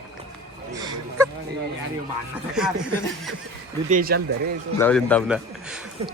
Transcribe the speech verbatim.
जाऊ दे थांब ना